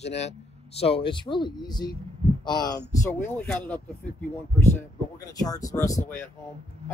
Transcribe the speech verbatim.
at. So it's really easy. Um, so we only got it up to fifty-one percent, but we're going to charge the rest of the way at home.